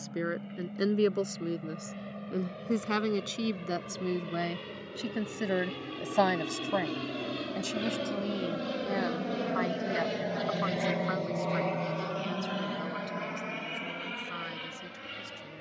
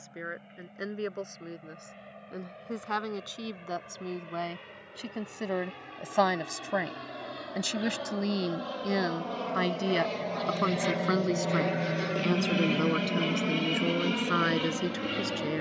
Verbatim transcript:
spirit and enviable smoothness, and whose having achieved that smooth way she considered a sign of strength, and she wished to lean in idea upon some friendly strength, answered in lower tones than usual, and sighed as he took his chair.